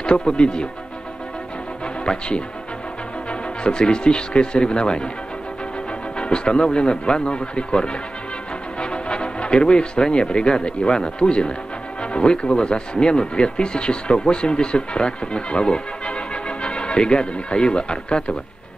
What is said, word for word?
Кто победил? Почин. Социалистическое соревнование. Установлено два новых рекорда. Впервые в стране бригада Ивана Тузина выковала за смену две тысячи сто восемьдесят тракторных валов. Бригада Михаила Аркатова